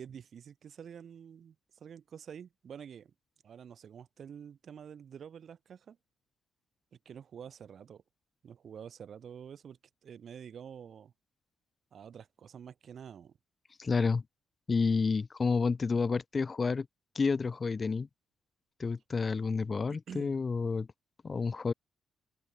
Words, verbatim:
Es difícil que salgan, salgan cosas ahí. Bueno, que ahora no sé cómo está el tema del drop en las cajas, porque no he jugado hace rato. No he jugado hace rato eso porque eh, me he dedicado a otras cosas más que nada. weón. Claro. Y como ponte tú, aparte de jugar, ¿qué otro hobby tenés? ¿Te gusta algún deporte o, o un hobby?